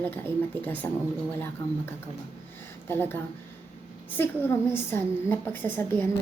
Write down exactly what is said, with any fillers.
Talaga ay matigas ang ulo, wala kang magagawa. Talaga, siguro minsan napagsasabihan mo